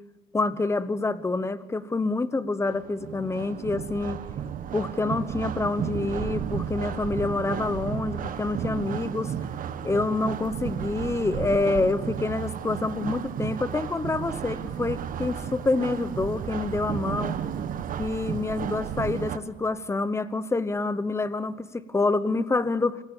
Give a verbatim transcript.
com aquele abusador, né? Porque eu fui muito abusada fisicamente e assim, porque eu não tinha para onde ir, porque minha família morava longe, porque eu não tinha amigos, eu não consegui, é, eu fiquei nessa situação por muito tempo, até encontrar você, que foi quem super me ajudou, quem me deu a mão, que me ajudou a sair dessa situação, me aconselhando, me levando a um psicólogo, me fazendo